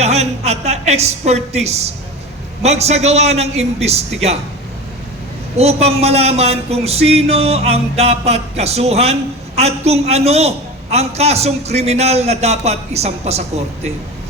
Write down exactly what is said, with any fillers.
at expertise magsagawa ng imbestiga upang malaman kung sino ang dapat kasuhan at kung ano ang kasong kriminal na dapat isampa sa korte.